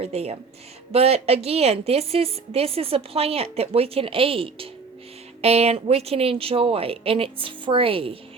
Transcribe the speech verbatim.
for them. But again, this is this is a plant that we can eat and we can enjoy, and it's free.